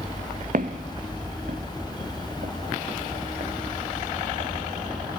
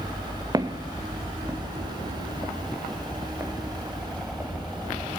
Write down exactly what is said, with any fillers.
(no speech)